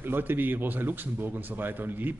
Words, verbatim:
Leute wie Rosa Luxemburg und so weiter und